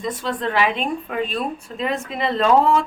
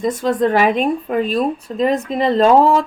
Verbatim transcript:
this was the writing for you. So there has been a lot